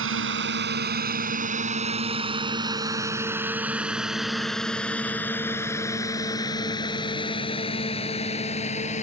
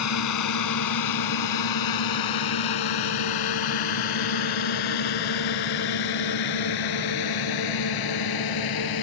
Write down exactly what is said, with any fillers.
(no speech)